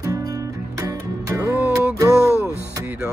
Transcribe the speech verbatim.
to go see the